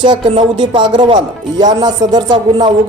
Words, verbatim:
शिक्षक नवदीप अग्रवाल यांना सदरचा गुन्हा